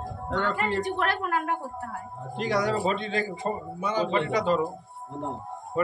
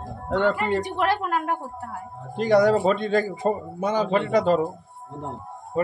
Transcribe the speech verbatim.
মাথা নিচু করে প্রণামটা করতে হয়। ঠিক আছে, ঘটি মানে ঘটিটা ধরো।